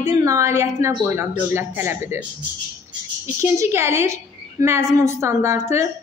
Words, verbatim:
nailiyyətinə qoyulan dövlət tələbidir. İkinci gəlir məzmun standartı.